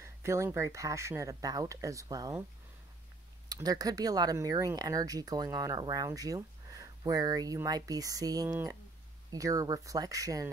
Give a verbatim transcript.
feeling very passionate about as well. There could be a lot of mirroring energy going on around you, where you might be seeing your reflection